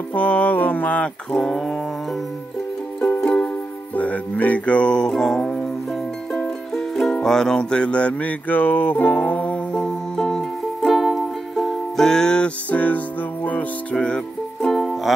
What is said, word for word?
up all of my corn. Let me go home. Why don't they let me go home? This is the worst trip